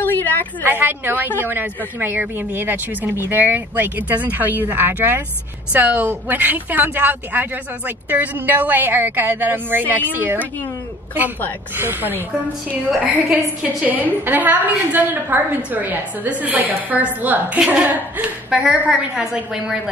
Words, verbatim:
An accident. I had no idea when I was booking my Airbnb that she was gonna be there. Like, it doesn't tell you the address. So when I found out the address, I was like, there's no way, Erica, that the I'm right next to you. Freaking complex. So funny. Welcome to Erica's kitchen. And I haven't even done an apartment tour yet, so this is like a first look. But her apartment has like way more like